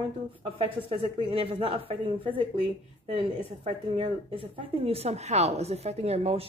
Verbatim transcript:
going through affects us physically, and if it's not affecting you physically, then it's affecting your it's affecting you somehow. It's affecting your emotions.